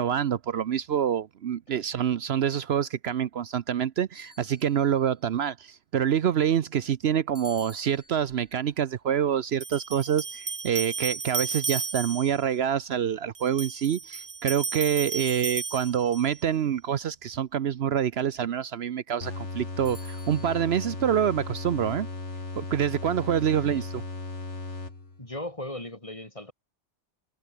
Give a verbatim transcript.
innovando, por lo mismo eh, son, son de esos juegos que cambian constantemente, así que no lo veo tan mal. Pero League of Legends que sí tiene como ciertas mecánicas de juego, ciertas cosas eh, que, que a veces ya están muy arraigadas al, al juego en sí. Creo que eh, cuando meten cosas que son cambios muy radicales, al menos a mí me causa conflicto un par de meses, pero luego me acostumbro, ¿eh? ¿Desde cuándo juegas League of Legends tú? Yo juego League of Legends al